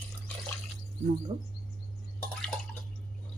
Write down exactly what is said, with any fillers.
మూడు